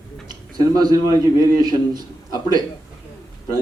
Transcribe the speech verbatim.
cinema సినిమాకి variations అప్పుడే